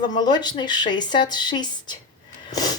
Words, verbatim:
Молочний шістдесят шість.